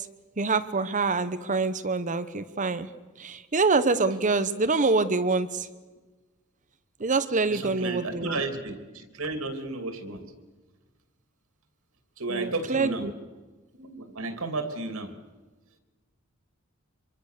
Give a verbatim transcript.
you have for her and the current one that okay, fine. You know that some girls they don't know what they want. They just clearly It's not don't know clearly. what I they told her want. yesterday. She clearly doesn't know what she wants. So when I Mm, talk to you now, clearly. when I come back to you now,